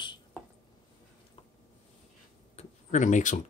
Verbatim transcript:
We're going to make some